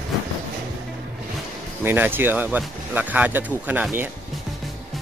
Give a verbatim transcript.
ไม่น่าเชื่อว่าราคาจะถูกขนาดนี้